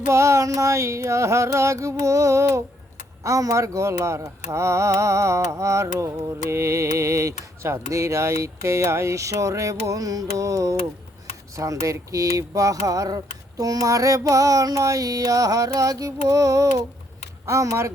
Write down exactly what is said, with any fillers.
বানাইয়া রাখবো আমার গলার হার রে, চাঁদনি রাইতে আইসরে বন্ধু চাঁদের কি বাহার, তোমারে বানাইয়া রাখবো আমার